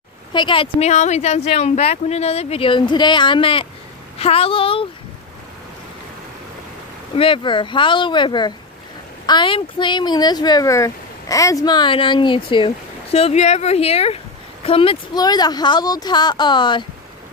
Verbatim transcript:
Hey guys, it's me, Homie Downstairs. I'm back with another video, and today I'm at Hollow River. Hollow River. I am claiming this river as mine on YouTube. So if you're ever here, come explore the Hollow Top, uh,